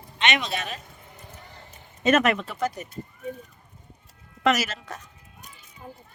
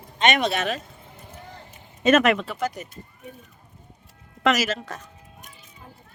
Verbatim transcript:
Ayaw mag-aral? Ilan kayo magkapatid? Pang ilang ka?